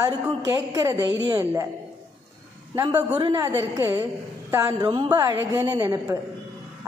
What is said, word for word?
யாருக்கும் கேட்குற தைரியம் இல்லை. நம்ம குருநாதருக்கு தான் ரொம்ப அழகுன்னு நினைப்பு.